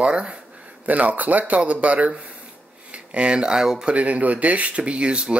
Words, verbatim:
water. Then I'll collect all the butter and I will put it into a dish to be used later.